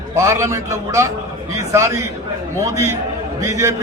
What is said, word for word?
parliament లో కూడా ఈసారి మోదీ బీజేపీ